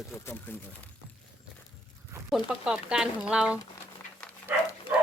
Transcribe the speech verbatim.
ผลประกอบการของเรา